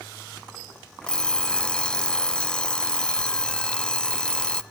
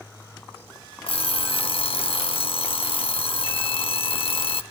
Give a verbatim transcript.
(no speech)